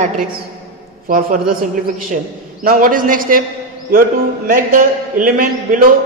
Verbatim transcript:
matrix for further simplification. Now what is next step? You have to make the element below